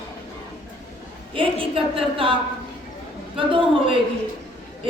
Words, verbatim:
ਇਹ ਇਕੱਤਰਤਾ ਕਦੋਂ ਹੋਵੇਗੀ?